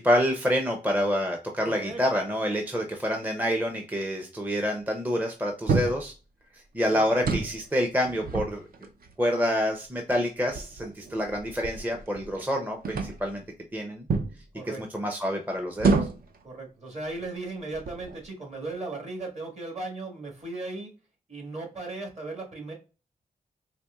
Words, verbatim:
principal freno para tocar la guitarra, ¿no? El hecho de que fueran de nylon y que estuvieran tan duras para tus dedos. Y a la hora que hiciste el cambio por cuerdas metálicas, sentiste la gran diferencia por el grosor, ¿no? Principalmente que tienen y que es mucho Correcto, más suave para los dedos. correcto. Entonces ahí les dije inmediatamente, chicos, me duele la barriga, tengo que ir al baño, me fui de ahí y no paré hasta ver la primera